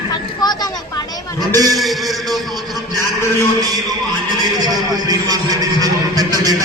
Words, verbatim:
రెండు వేల ఇరవై రెండవ సంవత్సరం జనవరిలో నేను ఆంజనేయులు సార్ శ్రీనివాస్ రెడ్డి సార్ పెద్ద